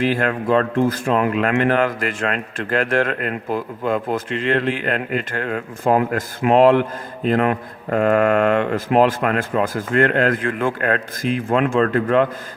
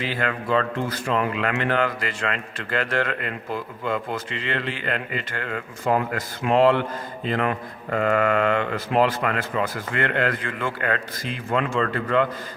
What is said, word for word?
We have got two strong laminars. They join together in po uh, posteriorly, and it uh, forms a small, you know, uh, a small spinous process. Whereas you look at C one vertebra,